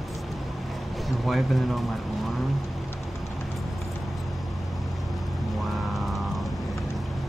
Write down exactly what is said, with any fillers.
Just wiping it on my arm. Wow.